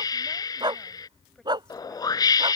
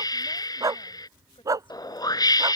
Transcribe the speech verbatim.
No, no.